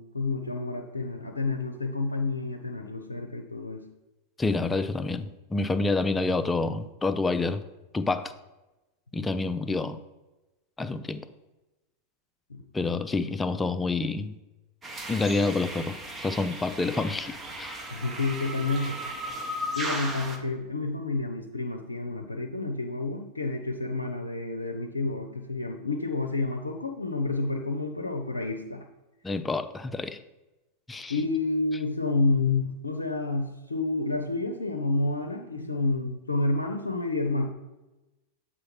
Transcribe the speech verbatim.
todo mucho amor tener- a tener hijos de compañía, tenerlos cerca y todo eso. Sí, la verdad que yo también. En mi familia también había otro Rottweiler, Tupac, y también murió hace un tiempo. Pero sí, estamos todos muy encariñados con los perros. Ya son parte de la familia. Sí, totalmente. Digamos, aunque en mi familia mis primas tienen una perrita, una chihuahua, que de hecho es hermana de, de mi chihuahua, que se llama, mi chihuahua se llama Coco, un nombre súper común, pero por ahí está. No importa, está bien. Y son, o sea, su, la suya se llama Moana y son, son hermanos, son medio hermanos.